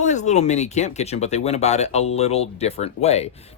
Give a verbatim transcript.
has a little mini camp kitchen, but they went about it a little different way.